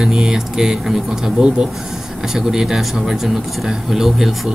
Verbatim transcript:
নিয়ে আজকে আমি কথা বলবো। আশা করি এটা সবার জন্য কিছুটা হলেও হেল্পফুল